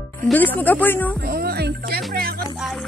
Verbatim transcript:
Bilis mo kapoy, no? Oo, ay. Siyempre, ako tayo.